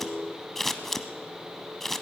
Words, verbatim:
(no speech)